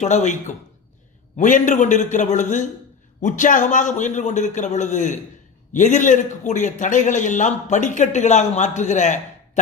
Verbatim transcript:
தொட வைக்கும். முயன்று கொண்டிருக்கிற பொழுது, உற்சாகமாக முயன்று கொண்டிருக்கிற பொழுது எதிரில் இருக்கக்கூடிய தடைகளை எல்லாம் படிக்கட்டுகளாக மாற்றுகிற